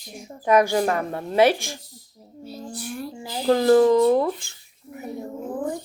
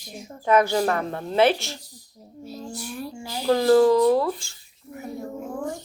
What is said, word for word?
Także mam mecz, klucz,